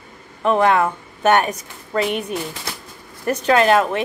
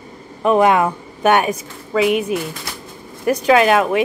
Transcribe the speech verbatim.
Oh wow, that is crazy. This dried out way